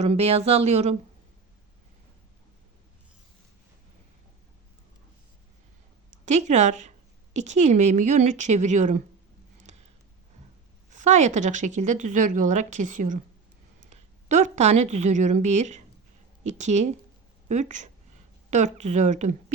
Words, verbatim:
Beyazı alıyorum. Tekrar iki ilmeğimi yönünü çeviriyorum. Sağ yatacak şekilde düz örgü olarak kesiyorum. dört tane düz örüyorum. bir, iki, üç, dört düz ördüm.